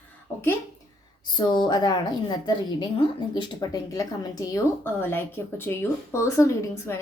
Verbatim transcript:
Okay, so അതാണ് ഇന്നത്തെ reading. നിങ്ങൾക്ക് ഇഷ്ടപ്പെട്ടെങ്കിൽ കമൻറ്റ് ചെയ്യൂ, ലൈക്ക് ഒക്കെ ചെയ്യൂ. പേഴ്സണൽ റീഡിങ്സ് വേണമെങ്കിൽ